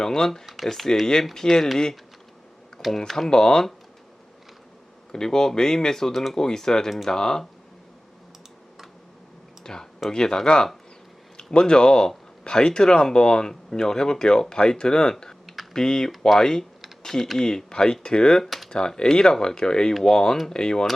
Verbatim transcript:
은 샘플이 공삼 번. 그리고 메인 메소드는 꼭 있어야 됩니다. 자, 여기에다가 먼저 바이트를 한번 입력을 해 볼게요. 바이트는 비 와이 티 이 바이트. 자, A라고 할게요. 에이 원. 에이 원은